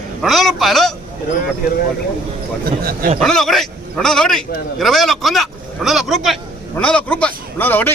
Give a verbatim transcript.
రెండు వందల రూపాయలు రెండు వందల ఒకటి రెండు వందల ఒకటి ఇరవై వేల ఒక్క వంద రెండు వందల ఒక రూపాయి రెండు వందల ఒక రూపాయి రెండు వందల ఒకటి